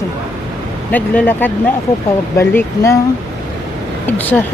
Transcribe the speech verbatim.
Naglalakad na ako pabalik ng sa